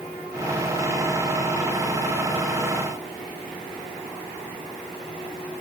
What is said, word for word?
(no speech)